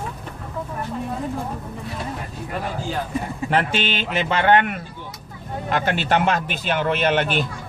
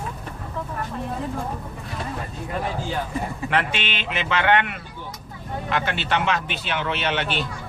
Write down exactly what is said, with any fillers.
Nanti lebaran akan ditambah bis yang royal lagi.